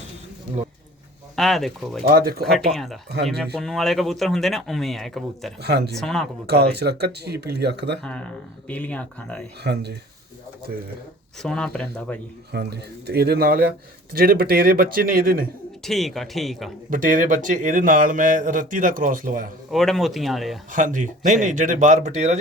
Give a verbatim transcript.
ਆ ਦੇਖੋ ਬਾਈ ਆ ਦੇਖੋ ਖੱਟੀਆਂ ਦਾ ਜਿਵੇਂ ਪੁੰਨੂ ਵਾਲੇ ਕਬੂਤਰ ਹੁੰਦੇ ਨੇ ਉਵੇਂ ਆ ਇਹ ਕਬੂਤਰ। ਹਾਂਜੀ ਸੋਹਣਾ ਕਬੂਤਰ ਕਾਲਚਰਾ ਕੱਚੀ ਪੀਲੀ ਅੱਖ ਦਾ। ਹਾਂ ਪੀਲੀਆਂ ਅੱਖਾਂ ਦਾ ਇਹ। ਹਾਂਜੀ ਤੇ ਸੋਹਣਾ ਪਰਿੰਦਾ ਭਾਜੀ। ਹਾਂਜੀ ਤੇ ਇਹਦੇ ਨਾਲ ਆ ਤੇ ਜਿਹੜੇ ਬਟੇਰੇ ਬੱਚੇ ਨੇ ਇਹਦੇ ਨੇ। ਠੀਕ ਆ ਠੀਕ ਆ ਬਟੇਰੇ ਬੱਚੇ ਇਹਦੇ ਨਾਲ ਮੈਂ ਰੱਤੀ ਦਾ ਕ੍ਰੋਸ ਲਵਾਇਆ। ਉਹਦੇ ਮੋਤੀਆਂ ਵਾਲੇ ਆ। ਹਾਂਜੀ ਨਹੀਂ ਨਹੀਂ ਜਿਹੜੇ ਬਾਹਰ ਬਟੇਰਾ